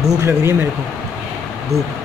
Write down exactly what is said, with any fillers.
भूख लग रही है मेरे को, भूख।